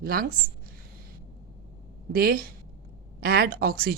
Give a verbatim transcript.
lungs. They add oxygen